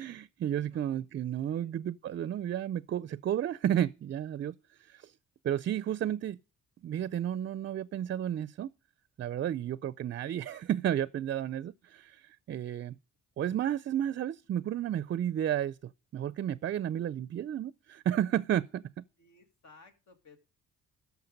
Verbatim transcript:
Y yo así como que: "No, ¿qué te pasa?", ¿no? Ya me co ¿se cobra? Y ya, adiós. Pero sí, justamente, fíjate, no no no había pensado en eso, la verdad, y yo creo que nadie había pensado en eso. Eh, o es más es más, ¿sabes? Se me ocurre una mejor idea esto, mejor que me paguen a mí la limpieza, ¿no? Exacto, pe